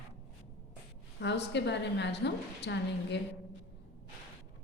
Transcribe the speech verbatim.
House के बारे में आज हम जानेंगे।